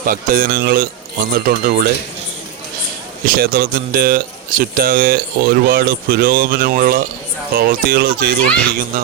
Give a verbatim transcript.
ഭക്തജനങ്ങൾ വന്നിട്ടുണ്ട്. ഇവിടെ ഈ ക്ഷേത്രത്തിൻ്റെ ചുറ്റാകെ ഒരുപാട് പുരോഗമനമുള്ള പ്രവൃത്തികൾ ചെയ്തുകൊണ്ടിരിക്കുന്ന